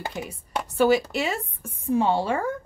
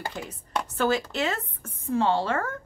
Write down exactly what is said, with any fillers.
suitcase. So it is smaller,